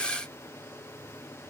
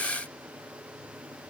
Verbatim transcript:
(no speech)